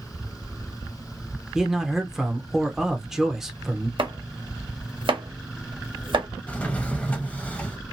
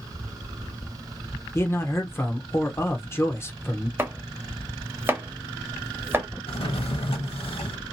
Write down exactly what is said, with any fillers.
He had not heard from or of Joyce for